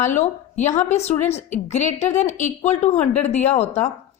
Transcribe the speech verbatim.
मान लो यहाँ पे students greater than equal two hundred दिया होता